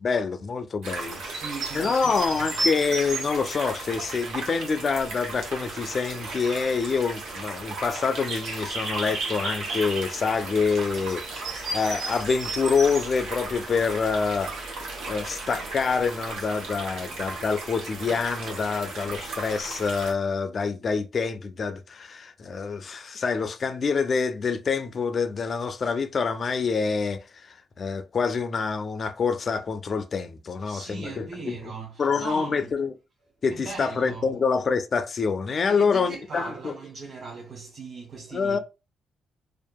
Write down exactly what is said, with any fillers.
Bello, molto bello. Se no anche non lo so, se se dipende da da da come ti senti eh, io ma in passato mi mi sono letto anche saghe, ehm, avventurose proprio per, ehm, staccare, no, da da da dal quotidiano, da dallo stress, eh, dai dai tempi, da d ehm, sai lo scandire de del tempo de della nostra vita oramai è, ehm, quasi una una corsa contro il tempo, no, Sì, sembra è che sia un vero. No, cronometro che è ti sta prendendo bello. la prestazione e E allora di che ogni parlano tanto in generale questi questi libri? uhm